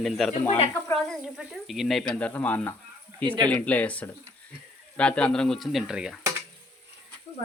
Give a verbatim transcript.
నిన్న తర్వాత మా అన్న గిన్నె అయిపోయిన తర్వాత మా అన్న తీసుకెళ్ళి ఇంట్లో వేస్తాడు. రాత్రి అందరం కూర్చొని తింటారు. ఇక